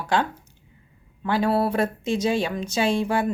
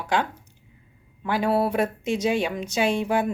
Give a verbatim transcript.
നോക്കാം. മനോവൃത്തിജയം ചൈവ